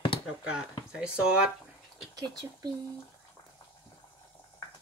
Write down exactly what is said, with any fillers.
แล้วก็ใส่ซอสเคชัปปี้